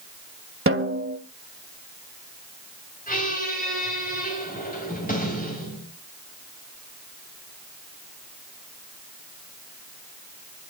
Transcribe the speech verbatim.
(no speech)